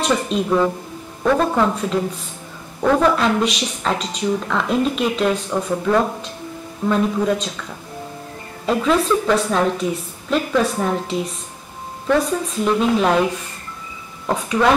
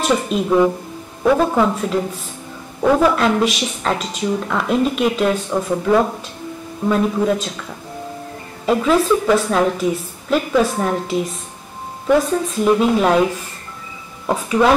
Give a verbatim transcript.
of ego, overconfidence, over-ambitious attitude are indicators of a blocked Manipura chakra. Aggressive personalities, split personalities, persons living life of duality